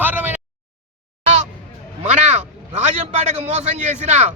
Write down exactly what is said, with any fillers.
మన రాజంపేటకు మోసం చేసిన